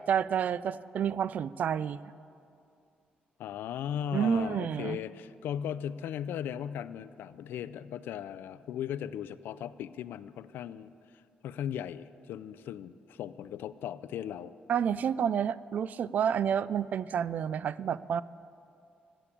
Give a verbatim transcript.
จะ จะ จะ จะมีความสนใจ อา อืโอเค ม ก็ ก็จะ ถ้างั้นก็แสดงว่าการเมืองต่างประเทศอะก็จะ คุณอุ้ยก็จะดูเฉพาะ topic ที่มันค่อนข้าง ค่อนข้างใหญ่จนสึ่ง ส่งผลกระทบต่อประเทศเรา อา อย่างเช่น ตอนเนี้ย รู้สึกว่า อันเนี้ยมันเป็นการเมืองไหมคะ? ที่แบบว่า